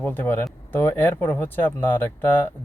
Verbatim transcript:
বলতে পারেন। তো এরপর হচ্ছে আপনার একটা